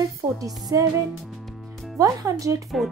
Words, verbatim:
forty-seven, one hundred forty.